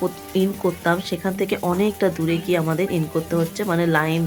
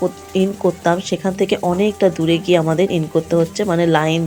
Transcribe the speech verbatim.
in করতাম সেখান থেকে অনেকটা দূরে গিয়ে আমাদের ইন করতে হচ্ছে, মানে লাইন